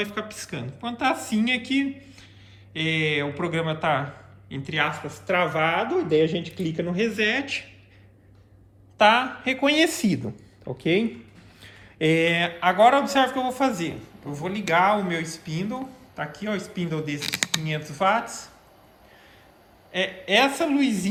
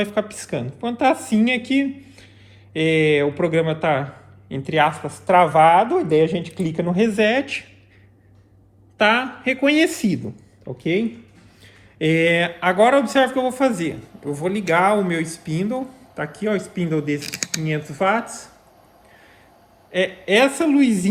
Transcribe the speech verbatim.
vai ficar piscando. Quando tá assim é que é, o programa tá, entre aspas, travado, daí a gente clica no reset, tá reconhecido, ok? É, agora observe o que eu vou fazer. Eu vou ligar o meu spindle, tá aqui ó, o spindle desses quinhentos watts. É, essa luzinha